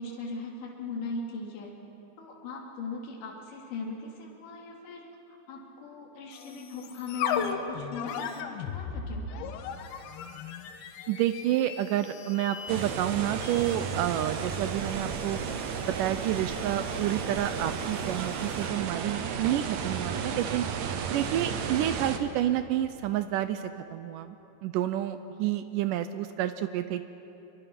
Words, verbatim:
रिश्ता जो है ख़त्म होना ही ठीक है। तो आप दोनों की आपसी सहमति से हुआ या फिर आपको रिश्ते में धोखा मिला या कुछ हुआ, ऐसा कुछ हुआ था क्या? देखिए, अगर मैं आपको बताऊँ ना तो अ, जैसे अभी मैंने आपको बताया कि रिश्ता पूरी तरह आपसी सहमति से तो हमारी नहीं ख़त्म हुआ था। लेकिन देखिए, ये था कि कहीं न कहीं समझदारी से ख़त्म हुआ। दोनों ही ये महसूस कर चुके थे